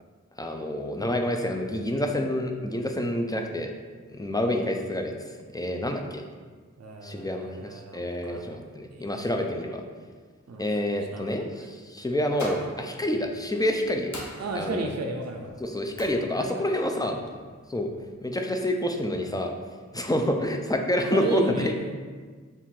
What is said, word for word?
あの、名前ごめんなさい。あのぎ銀座線、銀座線じゃなくて、真上に改札があるやつ。えー、なんだっけ渋谷の東、えー、ちょっと待ってね。今調べてみるわ。えー、っとね、渋谷の、あ、光だ。渋谷光。ああ、光、光、わかる。そうそう、光とか、あそこら辺はさ、そう、めちゃくちゃ成功してるのにさ、そう、桜の方がね、